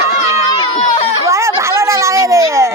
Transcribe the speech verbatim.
ভালো না লাগে রে।